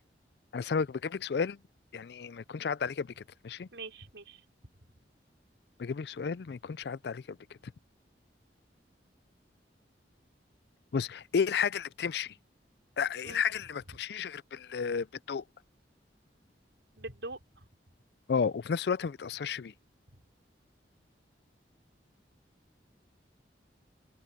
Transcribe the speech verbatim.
بس انا بجيب لك سؤال يعني ما يكونش عدى عليك قبل كده، ماشي؟ ماشي ماشي. بجيب لك سؤال ما يكونش عدى عليك قبل كده. بص، ايه الحاجة اللي بتمشي، آه، ايه مم. الحاجة اللي ما بتمشيش غير بال... بالضوء؟ بالضوء. اه، وفي نفس الوقت ما بيتأثرش بيه.